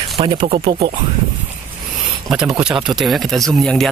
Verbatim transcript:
banyak pokok-pokok. Macam aku cakap tu, tengok ya, kita zoom yang di